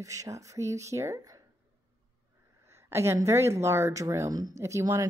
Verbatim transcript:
shot for you here. Again, very large room. If you wanted